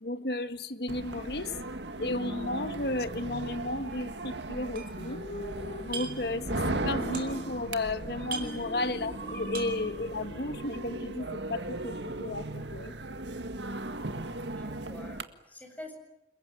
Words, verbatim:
Donc, euh, je suis de l'île Maurice et on mange euh, énormément de friture aussi. Donc, euh, c'est super bon pour euh, vraiment le moral et la, et, et, et la bouche, mais comme je dis, c'est pas très très bon pour la santé. C'est très